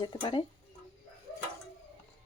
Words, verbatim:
যেতে পারে।